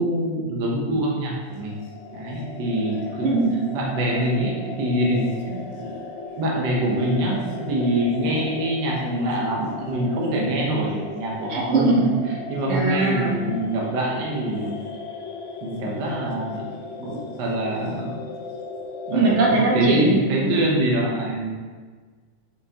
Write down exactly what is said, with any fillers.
giống gu âm nhạc của mình. Đấy, thì thường Ừm. bạn bè mình ấy, thì bạn bè của mình nhá, thì nghe nghe nhạc lạ lắm, mình không thể nghe nổi nhạc của họ luôn. Nhưng mà hôm nay À. mình gặp bạn ấy thì mình cảm giác là thật là nói Mình chung có là thể một nói chuyện. cái cái duyên gì đó ấy.